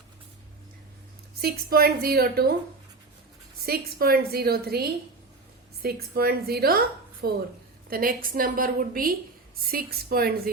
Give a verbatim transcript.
six point zero two, six point zero three, six point zero four. The next number would be six point zero.